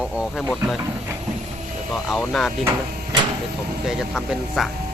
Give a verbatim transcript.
เอาออกให้หมดเลยแล้วก็เอาหน้าดินนะไปถมแกจะทำเป็นสระ